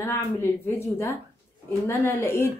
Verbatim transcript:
انا اعمل الفيديو ده ان انا لقيت